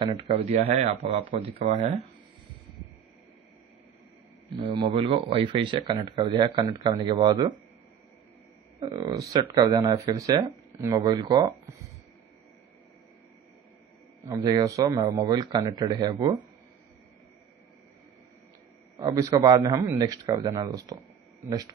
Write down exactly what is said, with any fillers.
Connect कर दिया है। यहाँ पर आपको दिख रहा है मोबाइल को वाईफाई से कनेक्ट कर दिया है। कनेक्ट करने के बाद सेट कर देना है फिर से मोबाइल को। अब देखिए दोस्तों मेरा मोबाइल कनेक्टेड है। अब अब इसके बाद में हम नेक्स्ट कर देना दोस्तों। नेक्स्ट